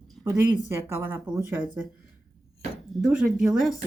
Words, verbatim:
Подивіться, яка вона виходить. Дуже білесенька.